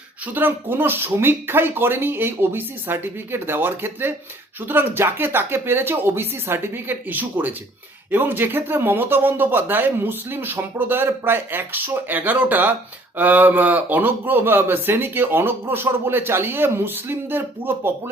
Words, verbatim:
সুতরাং কোনো সমীক্ষাই করেনি এই ওবিসি সার্টিফিকেট দেওয়ার ক্ষেত্রে। সুতরাং যাকে তাকে পেরেছে ওবিসি সার্টিফিকেট ইস্যু করেছে। এবং যে ক্ষেত্রে মমতা বন্দ্যোপাধ্যায় মুসলিম সম্প্রদায়ের প্রায় একশো এগারোটা অনগ্র শ্রেণীকে অনগ্রসর বলে চালিয়ে মুসলিমদের পুরো পপুলেশন